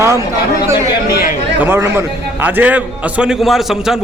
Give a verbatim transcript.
તમારો નંબર. આજે અશ્વની કુમાર સ્મશાન